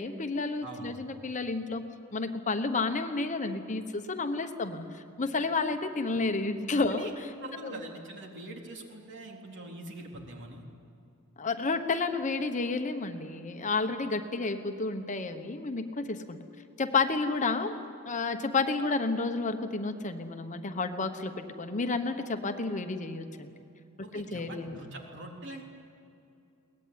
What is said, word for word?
పిల్లలు చిన్న చిన్న పిల్లలు ఇంట్లో మనకు పళ్ళు బానే ఉన్నాయి గదండీ టీత్స్. సో, నమలేస్తాము. ముసలి వాళ్ళైతే తినలేరు ఇంట్లో. కానీ సో ఇప్పుడవ్వదు కదండీ. చిన్నది వేడి చేసుకుంటే ఇంకొంచెం ఈజీగా ఎళ్ళిపోద్దేమో అని. ఆహ్, రొట్టెలను వేడి జేయలేమండి. ఆల్రెడీ గట్టిగా అయిపోతూ ఉంటాయి అవి. మేమెక్కువ చేసుకుంటాం. చపాతీలు గూడా ఆహ్, చపాతీలు గూడా రెండు రోజుల వరకు తినొచ్చండి మనం. అంటే హాట్ బాక్స్‌లో పెట్టుకొని. మీరన్నట్టు చపాతీలు వేడి జేయొచ్చండి. ఓకే. రొట్టెలు చపాతీ చేయలేము. ఇప్పుడు చ రొట్టెలంటే